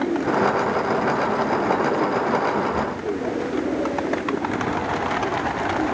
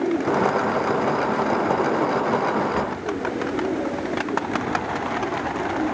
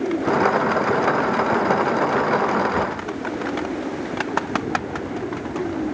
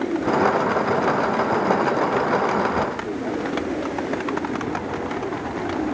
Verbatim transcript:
(no speech)